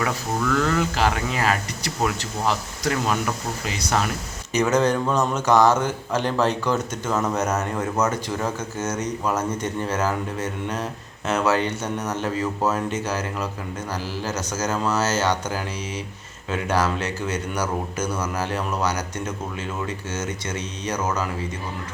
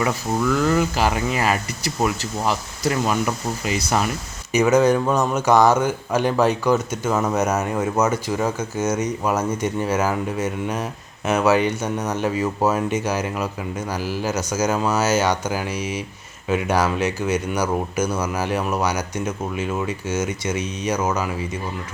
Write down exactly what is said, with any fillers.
ഇവിടെ ഫുൾ കറങ്ങി അടിച്ച് പൊളിച്ച് പോകും. അത്രയും വണ്ടർഫുൾ പ്ലേസാണ്. ഇവിടെ വരുമ്പോൾ നമ്മൾ കാറ് അല്ലെങ്കിൽ ബൈക്കോ എടുത്തിട്ട് വേണം വരാൻ. ഒരുപാട് ചുരമൊക്കെ കയറി വളഞ്ഞ് തിരിഞ്ഞ് വരാനുണ്ട്. വരുന്ന വഴിയിൽ തന്നെ നല്ല വ്യൂ പോയിൻ്റ് കാര്യങ്ങളൊക്കെ ഉണ്ട്. നല്ല രസകരമായ യാത്രയാണ് ഈ ഒരു ഡാമിലേക്ക് വരുന്ന റൂട്ട് എന്ന് പറഞ്ഞാൽ. നമ്മൾ വനത്തിൻ്റെ ഉള്ളിലൂടെ കയറി ചെറിയ റോഡാണ് വീതി കുറഞ്ഞിട്ടുള്ളത്.